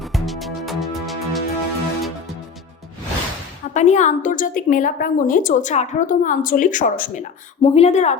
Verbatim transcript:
হাপানিয়া আন্তর্জাতিক মেলা প্রাঙ্গণে চলছে আঠারোতম আঞ্চলিক সরস মেলা। মহিলাদের